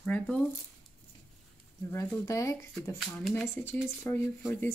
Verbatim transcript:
Rebel, the Rebel deck with the funny messages for you for this